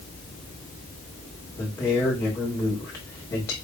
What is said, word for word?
The bear never moved until